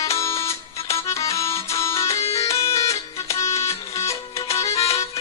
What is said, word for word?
(no speech)